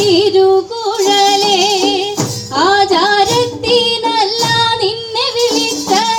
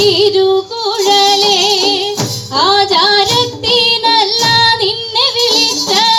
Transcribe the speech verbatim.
തിരുകുഴലേ ആചാരത്തിനല്ല നിന്നെ വിളിച്ച